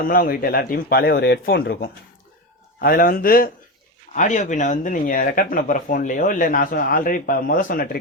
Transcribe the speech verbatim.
நார்மலாக உங்கள்கிட்ட எல்லாத்தையும் பழைய ஒரு ஹெட்ஃபோன் இருக்கும். அதில் வந்து ஆடியோ பின்னை வந்து நீங்கள் ரெக்கார்ட் பண்ண போகிற ஃபோன்லேயோ இல்லை நான் சொன்ன ஆல்ரெடி இப்போ முதல் சொன்ன ட்ரிக்